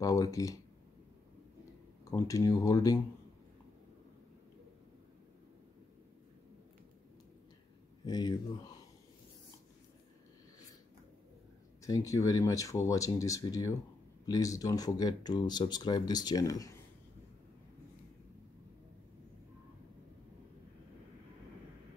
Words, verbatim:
power key. Continue holding. There you go. Thank you very much for watching this video. Please don't forget to subscribe this channel.